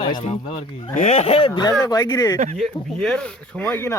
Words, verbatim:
বিয়ের সময় কিনা